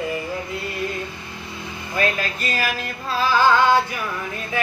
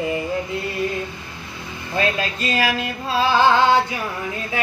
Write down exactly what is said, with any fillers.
होय लगियानी भाजन